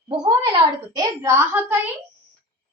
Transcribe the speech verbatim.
බොහෝ වෙලාවට පුතේ ග්‍රාහකයින්